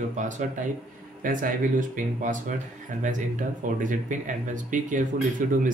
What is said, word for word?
your password type. Friends, I will use pin password and friends enter four digit pin, and friends be careful if you do miss